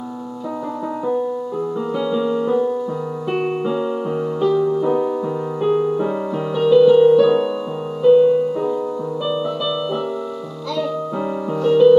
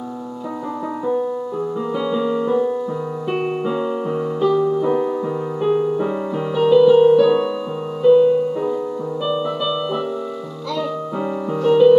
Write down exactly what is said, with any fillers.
(no speech)